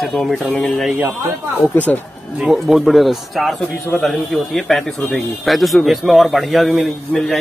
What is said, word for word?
दो मीटर में मिल जाएगी आपको। ओके सर, बहुत बढ़िया रस। चार सौ बीस रूपए दर्जन की होती है, पैंतीस रूपए की। पैंतीस रूपए इसमें और बढ़िया भी मिल, मिल जाएगी।